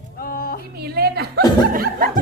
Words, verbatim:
ที่มีเล่นอ่ะ